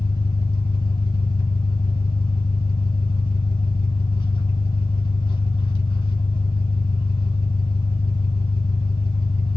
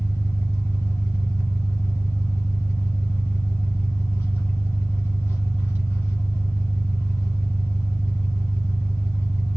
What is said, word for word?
(no speech)